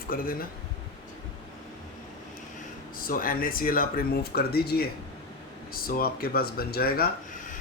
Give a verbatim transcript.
कर देना। सो N A C L आप रिमूव कर दीजिए। सो so, आपके पास बन जाएगा